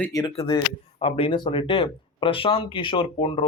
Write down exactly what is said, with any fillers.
இருக்குது அப்படின்னு சொல்லிட்டு பிரசாந்த் கிஷோர் போன்ற